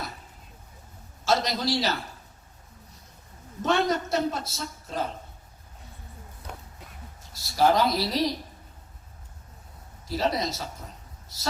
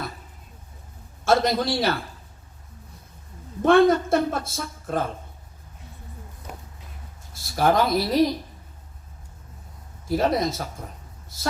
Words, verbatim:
Ano ba yung kunina? Banyak tempat sakral. Sekarang ini tidak ada yang sakral.